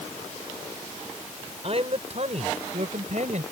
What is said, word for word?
I am the Tunny, your companion.